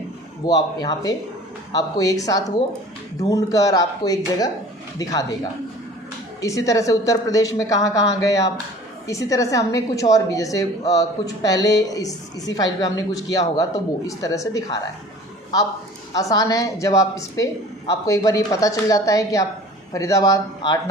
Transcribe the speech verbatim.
वो आप यहाँ पे आपको एक साथ वो ढूंढकर आपको एक जगह दिखा देगा। इसी तरह से उत्तर प्रदेश में कहाँ कहाँ गए आप। इसी तरह से हमने कुछ और भी, जैसे आ, कुछ पहले इस इसी फाइल पे हमने कुछ किया होगा तो वो इस तरह से दिखा रहा है। आप आसान है, जब आप इस पर आपको एक बार ये पता चल जाता है कि आप फरीदाबाद आठ